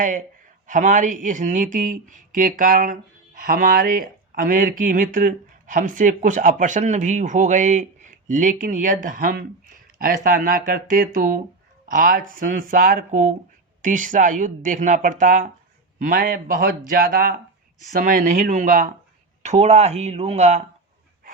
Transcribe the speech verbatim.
हमारी इस नीति के कारण हमारे अमेरिकी मित्र हमसे कुछ अप्रसन्न भी हो गए, लेकिन यदि हम ऐसा ना करते तो आज संसार को तीसरा युद्ध देखना पड़ता। मैं बहुत ज़्यादा समय नहीं लूँगा, थोड़ा ही लूँगा।